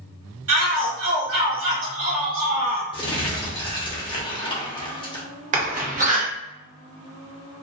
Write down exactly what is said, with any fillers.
Ow! Ow! Ow! Ow! Ow! Ow!